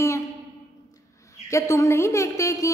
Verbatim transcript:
क्या तुम नहीं देखते कि